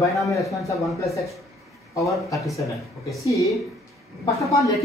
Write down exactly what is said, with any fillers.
binomial exponents of one plus x power thirty-seven. Okay, see, first of all, let